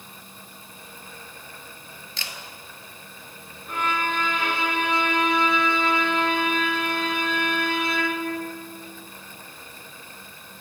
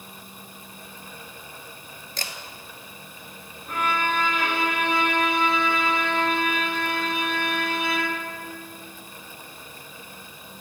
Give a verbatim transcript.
(no speech)